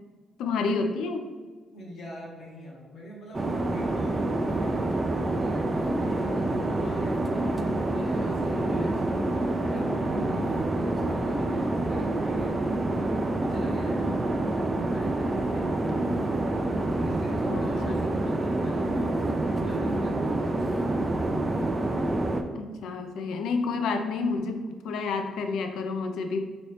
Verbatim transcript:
तुम्हारी होती है? यार नहीं यार, मेरे मतलब मेरे को यार हाँ यार, मतलब ऐसा है मेरे साथ भी होता है यार। मतलब स्कूल में भी होता है कभी कभी। मुझे लगा यार मैं जिस दिन कॉलेज से निकलता था ना, मैं अपना टिफिन लेके जाता था स्कूल। अच्छा सही है, नहीं कोई बात नहीं, मुझे थोड़ा याद कर लिया करो मुझे भी।